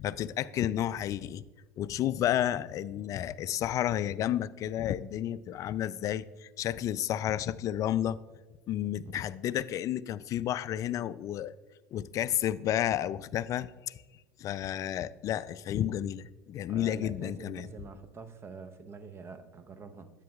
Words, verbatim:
فبتتأكد ان هو حقيقي. وتشوف بقى ال- الصحراء هي جنبك كده، الدنيا بتبقى عاملة ازاي، شكل الصحراء، شكل الرملة متحددة كأن كان في بحر هنا و... واتكثف بقى او اختفى. فلا الفيوم جميلة، جميلة انا جدا لازم كمان. لازم احطها في في دماغي اجربها.